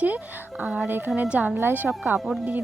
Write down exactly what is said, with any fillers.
আর এখানে জানলায় সব কাপড় দিয়ে